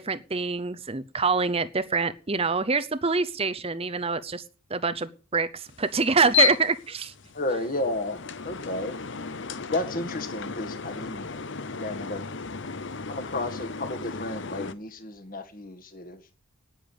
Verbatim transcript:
different things and calling it different, you know, here's the police station, even though it's just a bunch of bricks put together. Sure, yeah. Okay. That's interesting because, I mean, again, I've come across a couple different, like, nieces and nephews that have